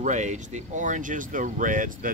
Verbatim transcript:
rage, the oranges, the reds, the